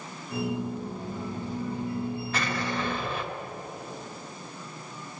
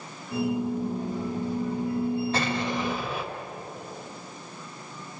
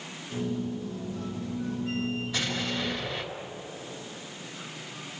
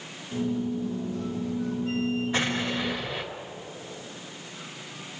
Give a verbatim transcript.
(no speech)